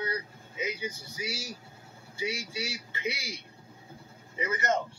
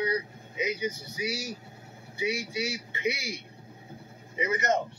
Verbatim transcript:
Agents Z D D P. Here we go.